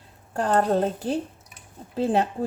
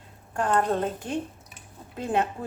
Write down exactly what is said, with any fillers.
കാറിലേക്ക് പിന്നെ